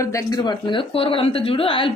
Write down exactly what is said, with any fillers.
దగ్గర పడుతుంది కదా కూర కూడా అంతా చూడు ఆయిల్